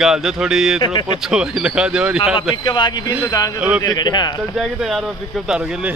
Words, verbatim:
गाल जो थोड़ी थोड़ा पोछो लगा दो यार। पिकअप आ गई फिर तो जान जो चल जाएगी तो यार वो पिकअप तारोगे ले।